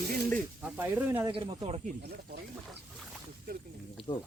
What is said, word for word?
ഉണ്ട്. ആ സ്പൈഡർ പിന്നെ അതൊക്കെ മൊത്തം ഉടക്കിയിരിക്കും.